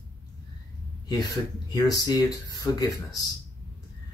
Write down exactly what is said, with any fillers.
He, for, he received forgiveness.